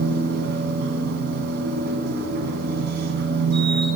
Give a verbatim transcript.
(no speech)